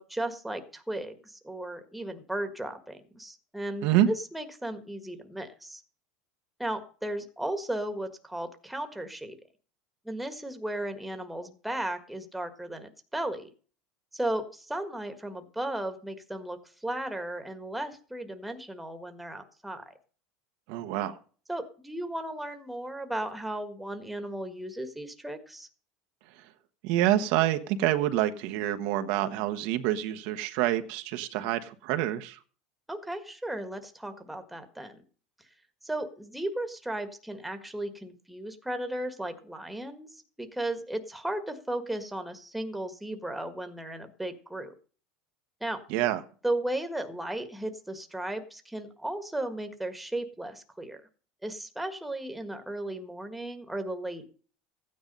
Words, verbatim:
just like twigs or even bird droppings, and Hmm. this makes them easy to miss. Now, there's also what's called counter shading, and this is where an animal's back is darker than its belly. So, sunlight from above makes them look flatter and less three dimensional when they're outside. Oh, wow. So, do you want to learn more about how one animal uses these tricks? Yes, I think I would like to hear more about how zebras use their stripes just to hide from predators. Okay, sure, let's talk about that then. So, zebra stripes can actually confuse predators like lions because it's hard to focus on a single zebra when they're in a big group. Now, Yeah. the way that light hits the stripes can also make their shape less clear, especially in the early morning or the late.